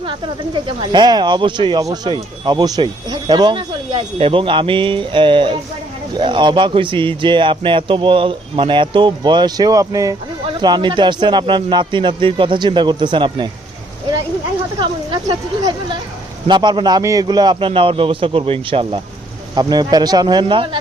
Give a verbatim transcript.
হ্যাঁ অবশ্যই অবশ্যই অবশ্যই এবং এবং আমি অবাক হয়েছি যে আপনি এত মানে এত বয়সেও আপনি ত্রাণ নিতে আসছেন, আপনার নাতি নাতির কথা চিন্তা করতেছেন আপনি। না পারবেন না, আমি এগুলো আপনার নেওয়ার ব্যবস্থা করবো ইনশাআল্লাহ, আপনি পেরেশান হেন না।